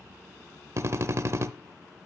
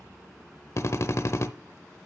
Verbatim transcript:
(no speech)